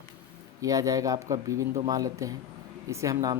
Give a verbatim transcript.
ये आ जाएगा आपका बी बिंदु मान लेते हैं, इसे हम नाम